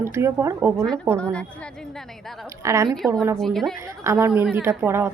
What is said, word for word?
তুইও পড়। ও বললো পড়বো না, আর আমি পড়বো না বন্ধুরা, আমার মেহেন্দিটা পড়া